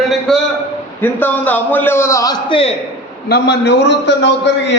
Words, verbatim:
ಇಂಥ ಒಂದು ಅಮೂಲ್ಯವಾದ ಆಸ್ತಿ ನಮ್ಮ ನಿವೃತ್ತ ನೌಕರಿಗೆ